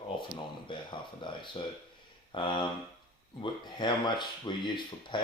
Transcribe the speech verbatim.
off and on about half a day. So um, how much we use for power